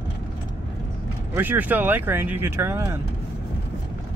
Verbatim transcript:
Wish you were still a lake ranger, you could turn them in.